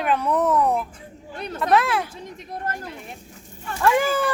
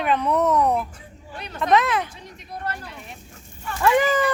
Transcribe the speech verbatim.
Mo. Aba. Ala.